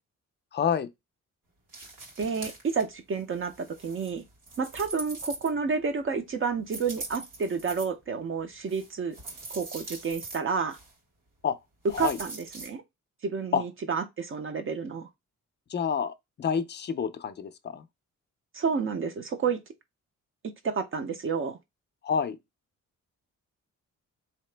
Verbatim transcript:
はい。で、いざ受験となった時に、ま、多分ここのレベルが一番自分に合ってるだろうって思う私立高校受験したら、あ、はい。受かったんですね。自分にあ、一番合ってそうなレベルの。じゃあ、第一志望って感じですか？そうなんです。そこ行き行きたかったんですよ。はい。